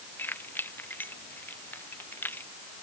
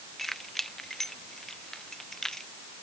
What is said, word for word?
(no speech)